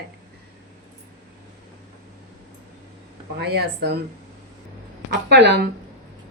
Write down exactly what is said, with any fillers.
பாயாசம், அப்பளம்,